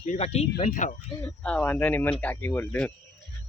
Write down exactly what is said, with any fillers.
મેરી કાકી બંધાવો. હા વાંધો નહીં, મને કાકી બોલ દઉં.